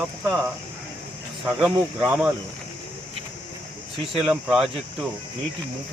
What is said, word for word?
దాదాపుగా సగము గ్రామాలు శ్రీశైలం ప్రాజెక్టు నీటి